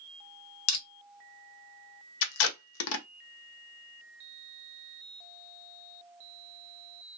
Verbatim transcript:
(no speech)